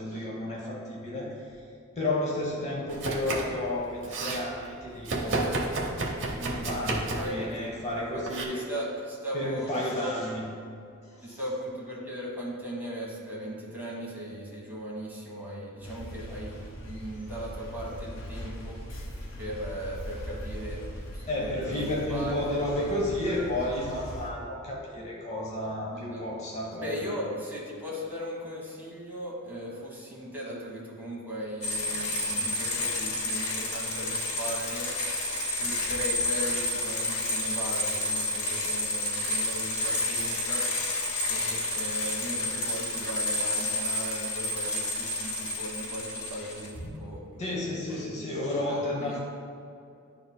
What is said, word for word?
io non è fattibile, però allo stesso tempo credo che ventisei anni ti dico va bene fare questo per un paio d'anni. Ti stavo appunto per chiedere quanti anni avessi, per ventitré anni sei, sei giovanissimo, hai, diciamo che hai dalla tua parte il tempo per, per capire eh, per vivere un po' di robe così e poi man mano capire cosa più possa. Beh, io se ti posso dare un consiglio, eh, fossi in te, dato che tu comunque hai tante alle spalle, userei quello di sicuramente in base Sì, sì, sì, sì, sì, ora